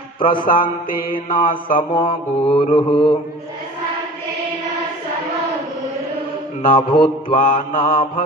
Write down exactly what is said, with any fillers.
प्रशान्तेन समो गुरुः न भूत्वा न